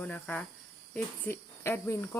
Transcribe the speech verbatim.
นะคะแอดมินก็